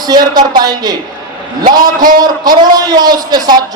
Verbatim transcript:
Share कर पाएंगे। लाखों और करोड़ों युवा उसके साथ